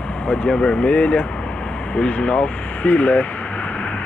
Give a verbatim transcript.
Rodinha vermelha, original filé.